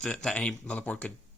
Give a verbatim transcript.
that, that any motherboard could